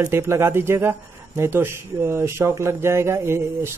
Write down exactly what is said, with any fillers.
Tape लगा दीजिएगा, नहीं तो शॉक लग जाएगा।